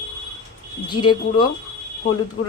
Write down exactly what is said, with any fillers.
জিরে গুঁড়ো, হলুদ গুঁড়ো,